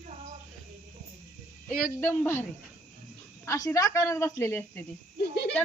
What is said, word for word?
एकदम भारी अशी राखानच बसलेली असते ती.